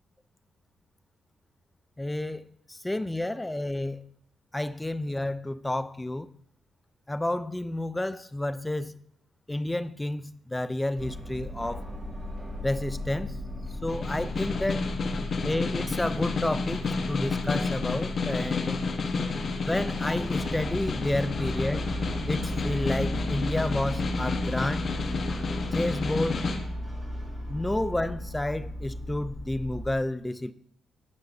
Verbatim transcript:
Eh, same here. eh, I came here to talk you about the Mughals versus Indian kings, the real history of resistance. So I think that eh, it's a good topic to discuss about. And when I study their period, it feels like India was a grand chessboard. No one side stood the Mughal discipline